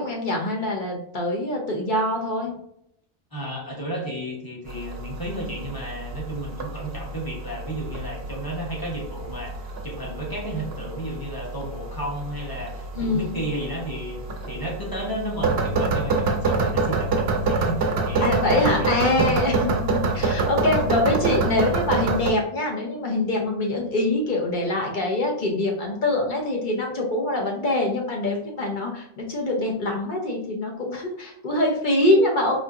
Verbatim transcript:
Em giận hay là là tới ờ, tự do thôi? À, ở chỗ đó thì thì thì miễn phí thôi chị, nhưng mà nói chung mình cũng cẩn trọng cái việc là ví dụ như là trong đó nó hay có dịch vụ mà chụp hình với các cái hình tượng, ví dụ như là Tôn Ngộ Không hay là Ừ. Mickey hay gì đó, thì thì nó cứ tới đó nó mời mình qua cho mình chụp hình xong rồi nó xin làm cho chị. À vậy hả? À ok, đối với chị nếu như mà hình đẹp nhá, nếu như mà hình đẹp mà mình ưng ý kiểu để lại cái ờ, kỷ niệm ấn tượng ấy thì thì năm chục cũng không là vấn đề, nhưng mà nếu như mà nó nó chưa được đẹp lắm ấy thì thì nó cũng cũng hơi phí, nhưng mà